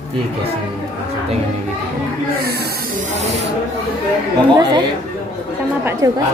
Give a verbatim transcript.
Iya guys, maksudnya ini gitu. Sama Pak Joko.